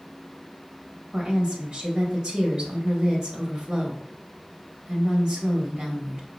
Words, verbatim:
For answer, she let the tears on her lids overflow and run slowly downward.